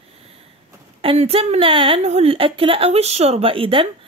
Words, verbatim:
أن تمنع عنه الأكل أو الشرب. إذن